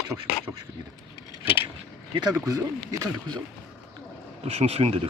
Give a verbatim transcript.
Çok şükür, çok şükür gidin. Çok şükür. Git hadi kuzum, git hadi kuzum. Dur şunun suyunu da dök.